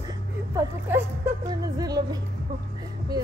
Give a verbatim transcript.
Patukan. Pernah lebih.